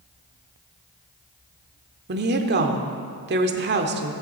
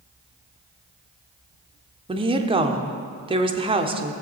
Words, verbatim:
When he had gone, there was the house to look